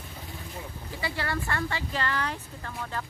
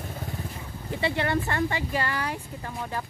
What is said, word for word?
Kita jalan santai guys, kita mau dapat